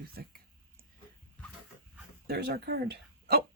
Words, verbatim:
Too thick. There's our card. Oh,